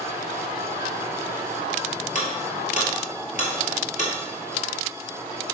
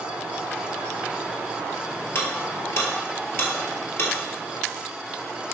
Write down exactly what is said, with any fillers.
(no speech)